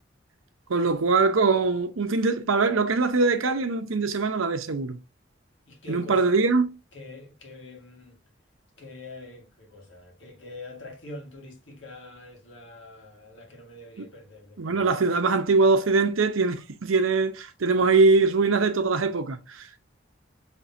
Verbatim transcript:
Con lo cual, con un fin de, para ver lo que es la ciudad de Cádiz, en un fin de semana la ves seguro. ¿Y En qué un par de cosa? días, ¿Qué, qué, mm, qué- qué cosa? ¿Qué, qué atracción turística es la, la que no me debería perder de bueno, la Cádiz? ciudad más antigua de Occidente tiene, tiene, tenemos ahí ruinas de todas las épocas.